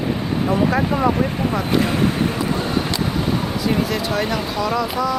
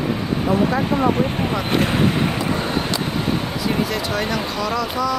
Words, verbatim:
너무 깔끔하고 예쁜 것 같아요. 지금 이제 저희는 걸어서